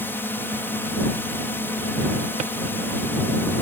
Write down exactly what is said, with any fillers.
(no speech)